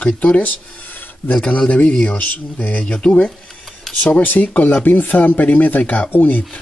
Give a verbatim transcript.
suscriptores del canal de vídeos de YouTube sobre si con la pinza amperimétrica Unit